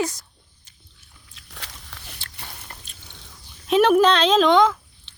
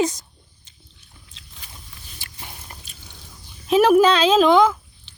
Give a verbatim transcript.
Hinog na, ayan oh.